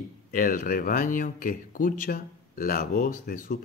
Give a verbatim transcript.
el rebaño que escucha la voz de su